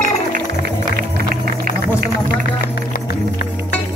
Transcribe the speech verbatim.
Apostol Mapaka